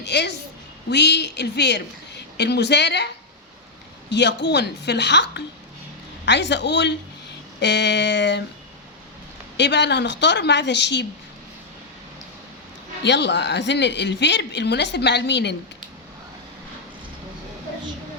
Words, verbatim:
is والفيرب. المضارع يكون في الحقل، عايزه اقول آه ايه بقى اللي هنختار مع ذا شيب؟ يلا عايزين الفيرب المناسب مع الميننج.